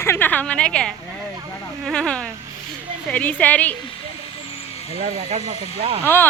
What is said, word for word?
ನಮ್ಮ ಮನೆಗೆ ಸರಿ ಸರಿ ಹ್ಞೂ